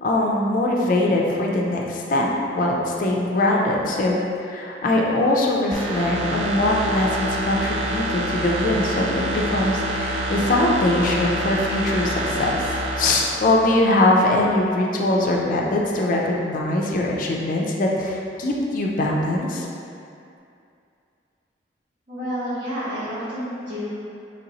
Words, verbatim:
um, motivated for the next step while staying grounded. So I also reflect on what lessons contributed to the win so it becomes a foundation for future success. Well, do you have any rituals or methods to recognize your achievements that keep you balanced? Well, yeah, I often do